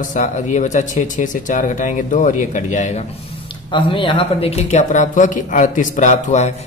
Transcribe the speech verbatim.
ये बचा छः, छः से चार घटाएंगे दो और ये कट जाएगा। अब हमें यहाँ पर देखिए क्या प्राप्त हुआ कि अड़तीस प्राप्त हुआ है।